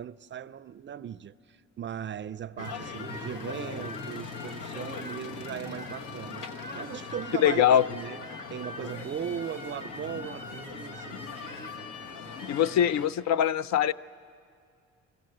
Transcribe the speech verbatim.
que saiu na mídia, mas a parte assim, de eventos, de produção, mesmo já é mais bacana. Mas acho que todo que legal, né? Tem uma coisa boa, um lado bom, um lado ruim. E você, e você trabalha nessa área